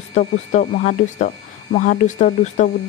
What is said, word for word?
দুষ্ট পুষ্ট মহাদুষ্ট মহাদুষ্ট দুষ্ট বুদ্ধি